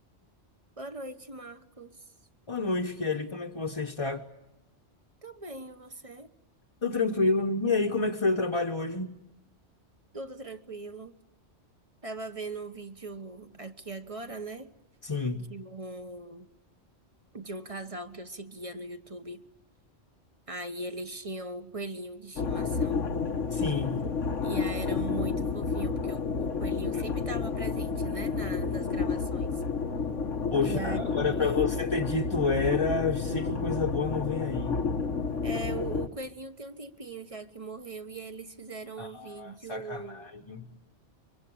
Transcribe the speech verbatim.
Boa noite, Marcos. Boa noite, Kelly. Como é que você está? Tô bem, e você? Tô tranquilo. E aí, como é que foi o trabalho hoje? Tudo tranquilo. Tava vendo um vídeo aqui agora, né? Que Sim. um, de um casal que eu seguia no YouTube. Aí eles tinham um coelhinho de estimação. Sim. E aí era muito fofinho, porque o, o coelhinho sempre estava presente, né? Na- nas gravações. E Poxa, agora pra aí, você ter dito era, eu sei que coisa boa não vem aí. é, o, o coelhinho tem um tempinho já que morreu. E aí eles fizeram um Ah, vídeo. sacanagem.